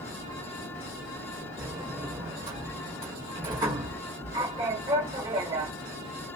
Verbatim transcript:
Attenzione,